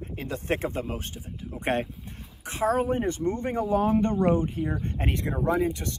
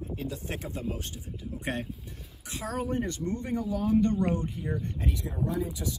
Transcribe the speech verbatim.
in the thick of the most of it, okay? Carlin is moving along the road here, and he's going to run into